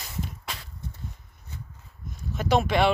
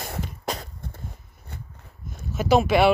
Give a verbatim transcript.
เขาต้องไปเอา